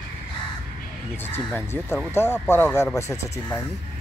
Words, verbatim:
यो चाहिँ चिम्पान्जी हो तर उता पर गएर बसेको छ चिम्पान्जी